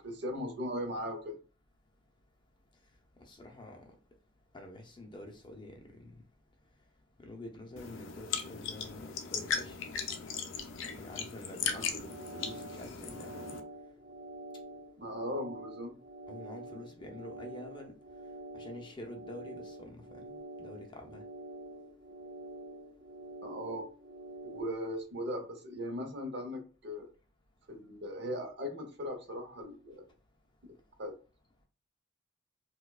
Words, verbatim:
كريستيانو مظلوم قوي معاه وكده. الصراحة أنا بحس إن الدوري السعودي يعني من من وجهة نظري إن الدوري السعودي ده دوري فاشل. يعني عارف لما يبقى معاك فلوس مش عارف تعمل ما اه بالظبط. هم معاهم فلوس بيعملوا أي هبل عشان يشهروا الدوري، بس هم فاهم دوري تعبان. اه واسمه ده، بس يعني مثلا انت عندك في ال... هي اجمد فرقه بصراحه ال-